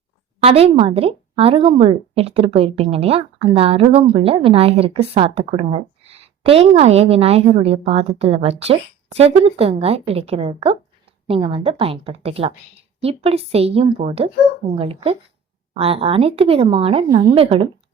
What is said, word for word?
அதே மாதிரி அருகம்புல் எடுத்துட்டு போயிருப்பீங்க இல்லையா, அந்த அருகம்புல்ல விநாயகருக்கு சாத்த கொடுங்க. தேங்காயை விநாயகருடைய பாதத்துல வச்சு செதுரு தேங்காய் இடிக்கிறதுக்கு நீங்க வந்து பயன்படுத்திக்கலாம். இப்படி செய்யும் போது உங்களுக்கு அனைத்து விதமான நன்மைகளும்